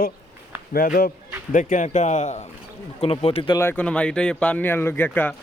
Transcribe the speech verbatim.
বেয়াদব দেখেন একটা কোনো পতিতালয় কোনো মাইটাই পান নিয়ে আনলো একটা